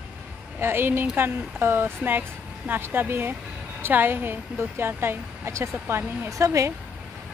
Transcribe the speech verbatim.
Evening का snacks नाश्ता भी है, चाय है दो चार टाइम, अच्छा सा पानी है, सब है।